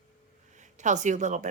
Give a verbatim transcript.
tells you a little bit